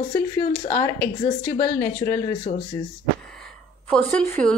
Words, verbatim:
Fossil fuels are exhaustible natural resources. Fossil fuels